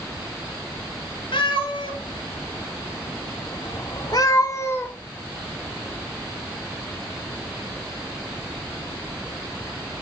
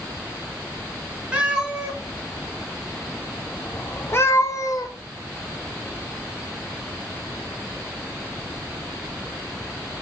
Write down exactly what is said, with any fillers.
(no speech)